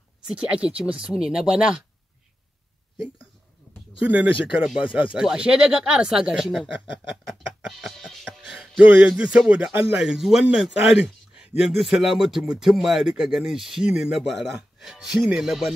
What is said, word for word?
suke ake ci musu su ne na bana. Su ne na shekarar ba sa sake. To ashe daga ƙarasa gashi nan. To yanzu saboda Allah yanzu wannan tsarin yanzu Salamatu mutum ma ya rika ganin shine na bara shine na bana.